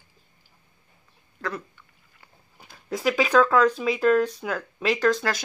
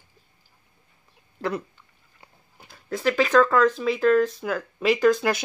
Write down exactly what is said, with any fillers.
The Mister Pixar Cars Matters na, Matters na